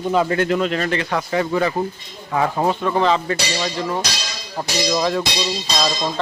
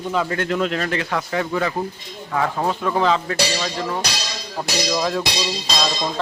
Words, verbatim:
নতুন আপডেটের জন্য চ্যানেলটিকে সাবস্ক্রাইব করে রাখুন আর সমস্ত রকমের আপডেট নেওয়ার জন্য আপনি যোগাযোগ করুন আর কন্ট্যাক্ট